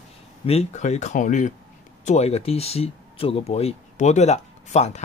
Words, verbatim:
你可以考虑做一个低吸，做个博弈，博对了反弹